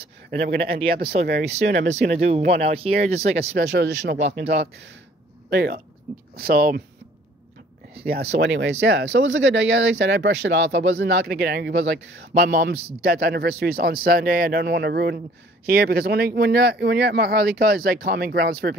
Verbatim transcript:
And then we're going to end the episode very soon. I'm just going to do one out here, just like a special edition of Walk and Talk. There you go. So, yeah, so anyways, yeah. So it was a good day. Yeah, like I said, I brushed it off. I wasn't not going to get angry because, like, my mom's death anniversary is on Sunday. I don't want to ruin here because when, when, you're, when you're at my Harley Car, it's like common grounds for